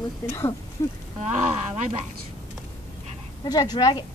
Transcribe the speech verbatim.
Lift it up. Ah, my batch. Let's drag it.